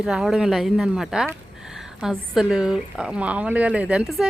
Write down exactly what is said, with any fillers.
రావడం ఇలా అయిందనమాట. అస్సలు మామూలుగా లేదు. ఎంతసేపు